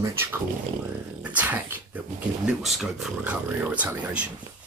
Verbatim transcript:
symmetrical attack that will give little scope for recovery or retaliation.